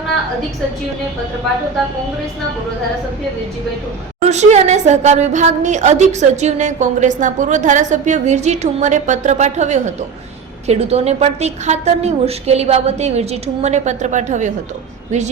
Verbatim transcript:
અધિક સચિવને પત્ર પાઠવતા કોંગ્રેસના પૂર્વ ધારાસભ્ય વીરજીભાઈ ઠુમ્મર. કૃષિ અને સહકાર વિભાગની અધિક સચિવને કોંગ્રેસના પૂર્વ ધારાસભ્ય વીરજી ઠુમ્મરે પત્ર પાઠવ્યો હતો. ખેડૂતોને પડતી ખાતરની મુશ્કેલી બાબતે વીરજી ઠુમ્મરે પત્ર પાઠવ્યો હતો.